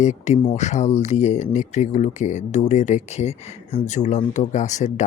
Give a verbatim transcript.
একটি মশাল দিয়ে নেকড়েগুলোকে দূরে রেখে ঝুলন্ত গাছের ডা